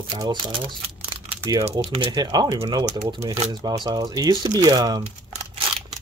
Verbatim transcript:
Battle Styles. The uh, ultimate hit. I don't even know what the ultimate hit is Battle Styles. It used to be um